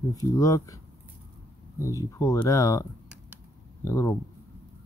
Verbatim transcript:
If you look, as you pull it out, a little